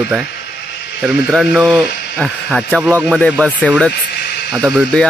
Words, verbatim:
होत आहे। तर मित्रांनो आजच्या ब्लॉगमध्ये बस एवढंच, आता भेटूया